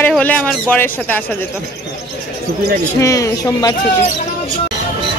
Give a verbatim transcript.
হলে আমার বরের সাথে আসা যেত। হুম, সোমবার ছুটি।